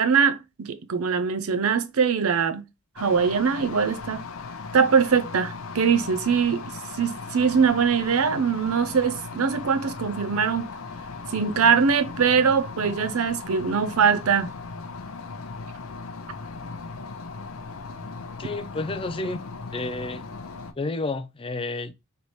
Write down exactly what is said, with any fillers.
que como la mencionaste, y la hawaiana igual está, está perfecta. ¿Qué dices? Sí, sí, sí es una buena idea. No sé, no sé cuántos confirmaron sin carne, pero pues ya sabes que no falta. Sí, pues eso sí, eh, te digo, eh,